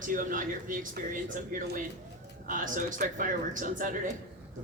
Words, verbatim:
I'm not here for the experience, I'm here to win. Uh, so expect fireworks on Saturday.